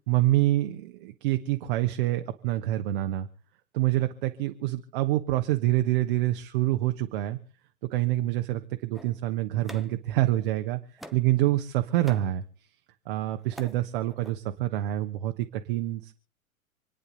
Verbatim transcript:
Mummy की एक ही ख्वाहिश है अपना घर बनाना। तो मुझे लगता है कि उस अब वो प्रोसेस धीरे-धीरे, धीरे शुरू हो चुका है। तो कहीं न कहीं मुझे ऐसा लगता है कि दो तीन साल में घर बन के तैयार हो जाएगा। लेकिन जो सफ़र रहा है अ, पिछले दस सालों का जो सफ़र रहा है वो बहुत ही कठिन स